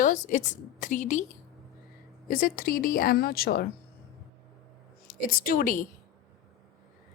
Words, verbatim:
It's three D. Is it three D? I'm not sure. It's two D.